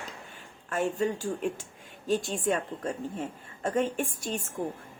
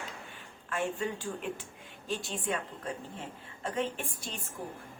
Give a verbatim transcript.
I will do it, ये चीज़ें आपको करनी है। अगर इस चीज़ को